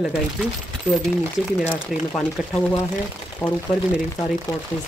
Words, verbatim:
लगाई थी। तो अभी नीचे भी मेरा ट्रे में पानी इकट्ठा हुआ है और ऊपर भी मेरे सारे पॉट में